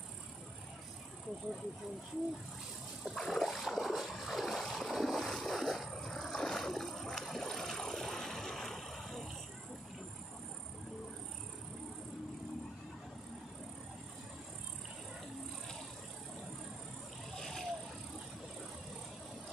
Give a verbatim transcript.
Pochodzi tu.